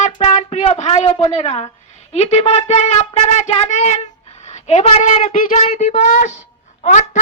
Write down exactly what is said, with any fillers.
প্রাণপ্রিয় ভাই ও বোনেরা, ইতিমধ্যে আপনারা জানেন এবারের বিজয় দিবস অর্থাৎ